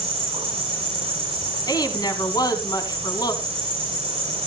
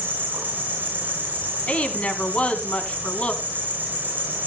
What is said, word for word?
Abe never was much for looks.